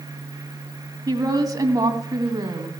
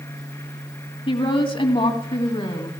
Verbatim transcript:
He rose and walked through the room.